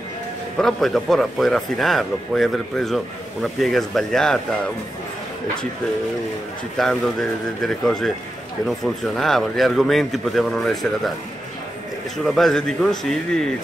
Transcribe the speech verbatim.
Però poi dopo puoi raffinarlo, puoi aver preso una piega sbagliata, citando delle, delle cose che non funzionavano, gli argomenti potevano non essere adatti. E sulla base di consigli